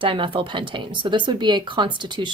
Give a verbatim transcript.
dimethylpentane. So this would be a constitutional